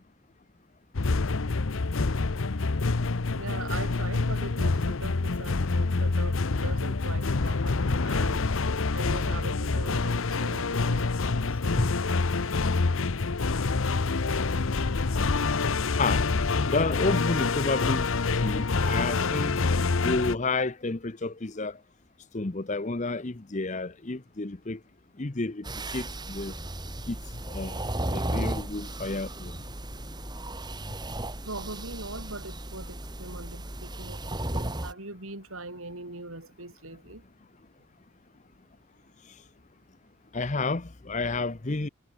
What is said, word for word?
Yeah, I tried, but it didn't succeed. The videos are quite long and they were having problems. Ah, the oven is probably true. I have seen the high temperature pizza stone, but I wonder if they are if they replicate if they replicate the heat on a real wood fire oven. Probably not, but it's worth experimenting. Speaking of cooking, have you been trying any new recipes lately? I have I have been